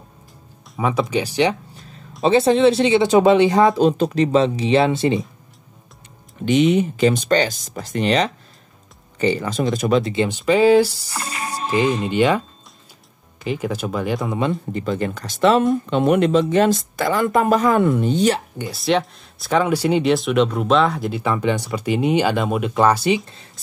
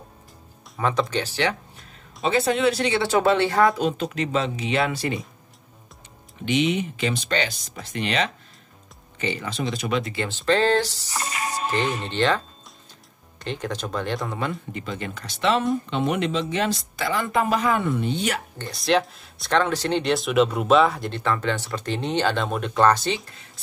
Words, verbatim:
Mantap guys ya. Oke, selanjutnya di sini kita coba lihat untuk di bagian sini. Di game space pastinya ya. Oke, langsung kita coba di game space. Oke, ini dia. Oke, kita coba lihat teman-teman di bagian custom, kemudian di bagian setelan tambahan. Iya, guys ya. Sekarang di sini dia sudah berubah jadi tampilan seperti ini, ada mode klasik